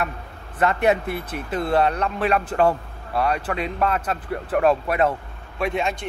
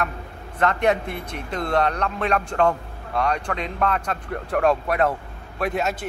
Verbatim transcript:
Giá tiền thì chỉ từ năm mươi lăm triệu đồng à, cho đến ba trăm triệu đồng quay đầu. Vậy thì anh chị